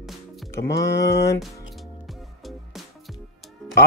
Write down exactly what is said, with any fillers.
Come on.